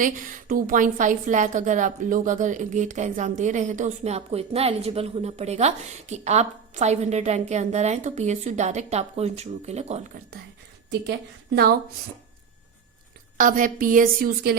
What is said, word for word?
Two point five lakh अगर आप लोग अगर गेट का एग्जाम दे रहे हैं तो उसमें आपको इतना एलिजिबल होना पड़ेगा कि आप फाइव हंड्रेड रैंक के अंदर आए तो पीएसयू डायरेक्ट आपको इंटरव्यू के लिए कॉल करता है। ठीक है, नाउ अब है पीएसयूज के लिए